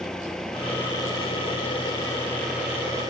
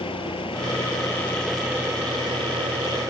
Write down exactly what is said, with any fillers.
(no speech)